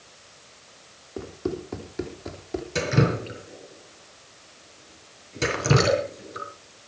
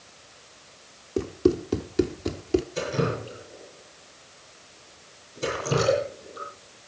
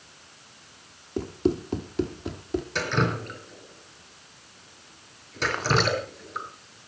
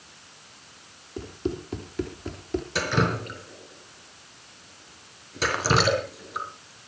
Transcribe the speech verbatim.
(no speech)